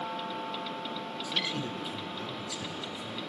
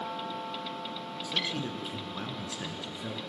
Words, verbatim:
It's actually a wild stage.